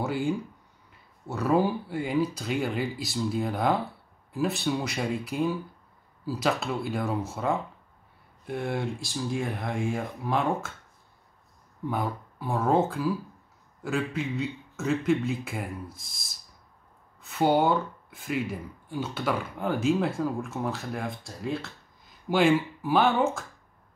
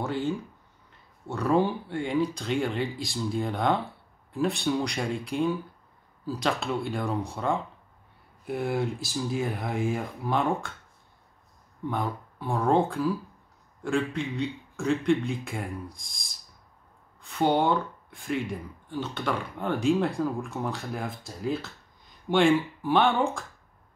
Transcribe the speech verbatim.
مورين، والروم يعني التغيير غير الاسم ديالها، نفس المشاركين انتقلوا الى روم اخرى. آه الاسم ديالها هي ماروك ماروكن ريبوبليكانز فور فريدم. نقدر انا ديما كنقول لكم غنخليها في التعليق. المهم ماروك